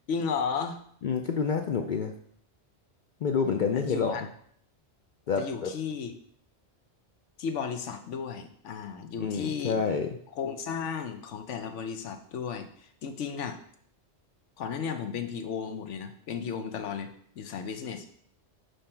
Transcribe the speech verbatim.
จริงเหรออืมก็ดูน่าสนุกดีนะไม่รู้เหมือนกันไม่เคยลองจะอยู่อาจแต่จะอยู่แบบที่ที่บริษัทด้วยอ่าอยู่อืมที่ใช่โครงสร้างของแต่ละบริษัทด้วยจริงๆอ่ะก่อนหน้าเนี่ยผมเป็น พี โอ หมดเลยนะเป็น พี โอ มาตลอดเลยอยู่สายบิสเนส